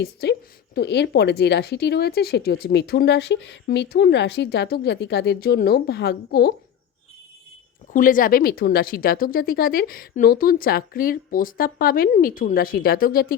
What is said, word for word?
নিশ্চয়ই। তো এরপরে যে রাশিটি রয়েছে সেটি হচ্ছে মিথুন রাশি। মিথুন রাশির জাতক জাতিকাদের জন্য ভাগ্য খুলে যাবে। মিথুন রাশির জাতক জাতিকাদের নতুন চাকরির প্রস্তাব পাবেন। মিথুন রাশির জাতক জাতিকা